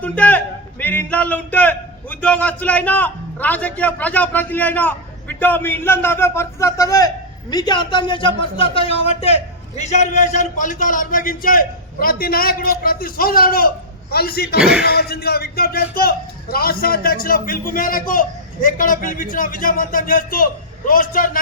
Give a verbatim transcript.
ఉంటే మీరు ఇళ్లలో ఉంటే ఉద్యోగస్తులైనా రాజకీయ ప్రజాప్రతినిధులు అయినా బిడ్డ మీ ఇళ్లను దాపే పరిస్థితి వస్తుంది, మీకే అర్థం చేసే పరిస్థితి వస్తుంది. కాబట్టి రిజర్వేషన్ ఫలితాలు అనుభవించే ప్రతి నాయకుడు ప్రతి సోదరుడు కలిసి కావాల్సిందిగా విజ్ఞప్తి చేస్తూ రాష్ట్ర అధ్యక్షుల పిలుపు మేరకు ఎక్కడ పిలిపించిన విజయవంతం చేస్తూ రోస్టర్